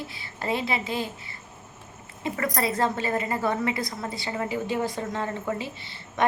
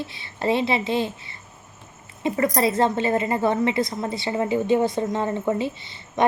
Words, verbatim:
అదేంటంటే ఇప్పుడు for example ఎవరైనా గవర్నమెంట్కి సంబంధించినటువంటి ఉద్యోగస్తులు ఉన్నారనుకోండి,